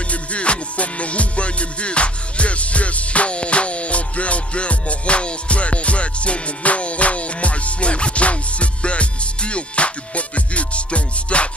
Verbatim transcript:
banging hit from the who banging hits. Yes, yes, y'all. Down, down my halls, black, blacks on the wall. I might slow the road, sit back and still kick it, but the hits don't stop.